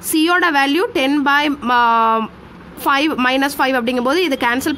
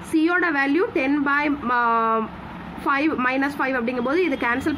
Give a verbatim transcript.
C ஓட value ten by five minus five அப்படிங்கும்போது இது கேன்சல்